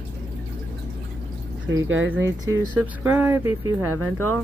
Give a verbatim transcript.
So you guys need to subscribe if you haven't already.